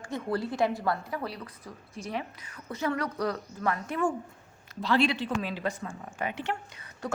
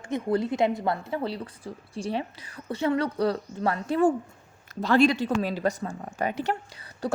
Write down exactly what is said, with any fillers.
कि होली के टाइम से मानते हैं ना, होली बुक्स जो चीज़ें हैं उसमें हम लोग जो मानते हैं वो भागीरथी को मेन दिवस माना जाता है। ठीक है, तो